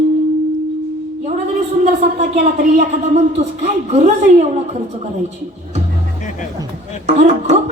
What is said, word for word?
एवढा जरी सुंदर सप्ताह केला तरी एखादा म्हणतोस काय गरज आहे एवढा खर्च करायची. अरे गप